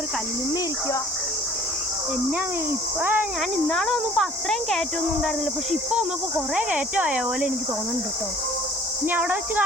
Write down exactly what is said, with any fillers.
കല്ലുമ്മ ഇരിക്കുക. എന്നാ ഇപ്പൊ ഞാൻ ഇന്നാളെ വന്നപ്പോ അത്രയും കയറ്റമൊന്നും ഉണ്ടായിരുന്നില്ല, പക്ഷെ ഇപ്പൊ വന്നപ്പോ കുറെ കയറ്റമായ പോലെ എനിക്ക് തോന്നുന്നുണ്ട് കേട്ടോ. ഇനി അവിടെ വെച്ച്